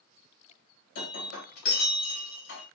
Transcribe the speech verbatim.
(no speech)